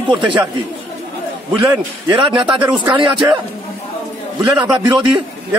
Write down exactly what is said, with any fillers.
করতেছে আর কি, বুঝলেন? এরা নেতাদের উস্কানি আছে, বুঝলেন? আমরা বিরোধী